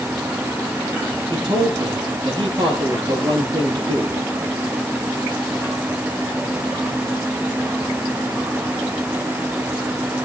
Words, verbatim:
He told her that he thought it was the one thing to do.